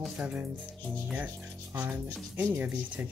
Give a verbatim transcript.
sevens yet on any of these tickets.